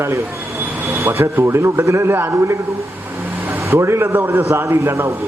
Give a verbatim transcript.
പക്ഷെ തൊഴിലുണ്ടെങ്കിലല്ലേ ആനുകൂല്യം കിട്ടും. തൊഴിലെന്താ പറഞ്ഞ സാധനം ഇല്ലാണ്ടാവും.